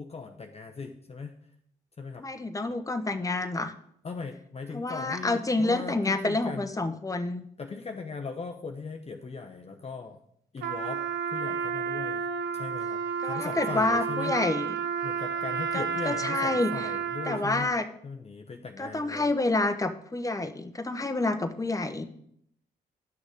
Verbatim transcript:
ก่อนแต่งงานสิใช่ไหมใช่ไหมครับทำไมถึงต้องรู้ก่อนแต่งงานล่ะเอ้าหมายหมายเพถึงราะว่าก่อนที่เอาจริงเพราะเรื่องว่าแต่งงานพิเป็นธีเรื่องขอการงคนสองคนแต่พิธีการแต่งงานเราก็ควรที่จะให้เกียรติผู้ใหญ่แล้วก็อินวอล์ผู้ใหญ่เข้ามาด้วยใช่ไหมครับก็ทั้งสองฝ่าถ้าเกิดว่ายใช่ไหมผู้ใหญ่เหมือนกับการให้เกีก็ยรติผู้ใหญ่ก็ทั้งใช่สองฝ่ายด้วยแต่ใช่ไหมว่าให้มันหนีไปแต่งก็งานต้องให้กันเวลากับผู้ใหญ่ก็ต้องให้เวลากับผู้ใหญ่